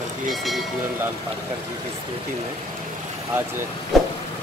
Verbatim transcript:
स्वर्गीय श्री पूरन लाल पाटकर जी की स्मृति में आज